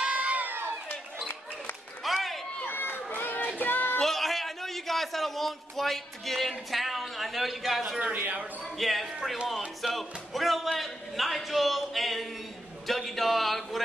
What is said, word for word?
All right. Well, hey, I know you guys had a long flight to get into town. I know you guys are thirty hours. Yeah, it's pretty long. So we're gonna let Nigel and Dougie Dog, whatever.